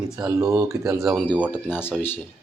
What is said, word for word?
मी चाललो की त्याला जाऊन देऊ वाटत नाही असा विषय.